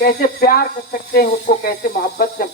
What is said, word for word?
कैसे प्यार कर सकते हैं, उसको कैसे मोहब्बत से